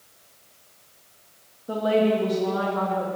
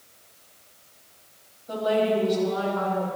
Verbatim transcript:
The lady was lying on her